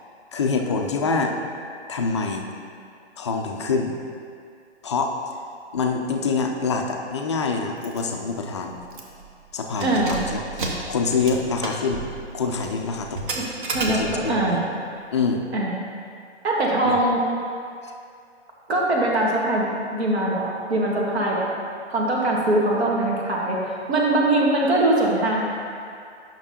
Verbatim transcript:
คือเหตุผลที่ว่าทำไมทองถึงขึ้นเพราะมันจริงๆอ่ะหลักอ่ะง่ายๆเลยนะอุปสงค์อุปทานสภาพใช่คนซื้อเยอะราคาขึ้นคนขายเยอะราคาตกอ่าอืมอ่าแต่ทองก็เป็นไปตามซัพพลายดีมานด์ดีมานด์ซัพพลายความต้องการซื้อความต้องการขายมันบางทีมันก็ดูสวนทาง